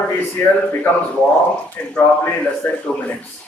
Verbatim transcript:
T C L becomes warm in probably less than two minutes.